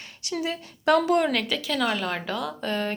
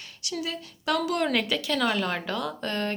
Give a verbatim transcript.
Şimdi ben bu örnekte kenarlarda, eee